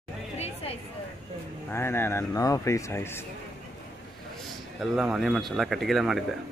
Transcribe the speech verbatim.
Free size. No, no, no, no free size. ಎಲ್ಲ ಮನೆ ಮನಸ್ಸೆಲ್ಲ ಕಟ್ಟಿಗೆಲೆ ಮಾಡಿದ್ದೆ.